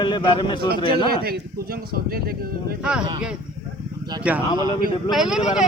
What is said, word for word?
बारे में सोच रहे हैं ना, कुछ सब्जेक्ट क्या हम लोग भी डेवलपमेंट के बारे में